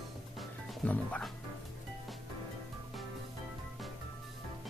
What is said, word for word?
こんなもんかな。